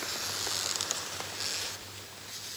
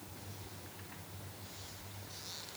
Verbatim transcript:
(no speech)